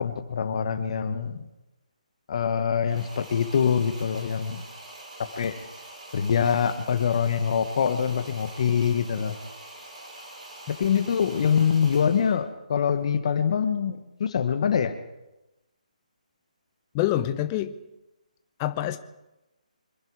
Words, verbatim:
untuk orang-orang yang uh, yang seperti itu gitu loh, yang capek kerja, bagi orang yang ngerokok itu kan pasti ngopi gitu loh. Tapi ini tuh yang jualnya kalau di Palembang susah, belum ada ya? Belum sih, tapi apa